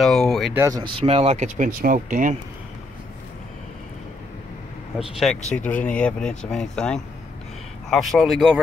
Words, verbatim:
So it doesn't smell like it's been smoked in. Let's check, see if there's any evidence of anything. I'll slowly go over